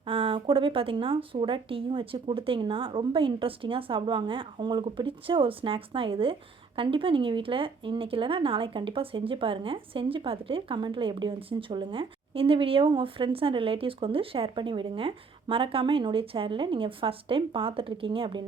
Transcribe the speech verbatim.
கூடவே பார்த்திங்கன்னா சூடாக டீயும் வச்சு கொடுத்தீங்கன்னா ரொம்ப இன்ட்ரெஸ்டிங்காக சாப்பிடுவாங்க. அவங்களுக்கு பிடிச்ச ஒரு ஸ்நாக்ஸ் தான் இது. கண்டிப்பாக நீங்கள் வீட்டில் இன்றைக்கி இல்லைனா நாளைக்கு கண்டிப்பாக செஞ்சு பாருங்கள். செஞ்சு பார்த்துட்டு கமெண்ட்டில் எப்படி வந்துச்சுன்னு சொல்லுங்கள். இந்த வீடியோவை உங்கள் ஃப்ரெண்ட்ஸ் அண்ட் ரிலேட்டிவ்ஸ்க்கு வந்து ஷேர் பண்ணி விடுங்க. மறக்காமல் என்னுடைய சேனலை நீங்கள் ஃபஸ்ட் டைம் பார்த்துட்ருக்கீங்க அப்படின்னு